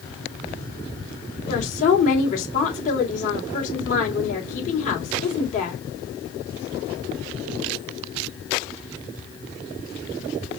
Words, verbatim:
There are so many responsibilities on a person's mind when they're keeping house, isn't there?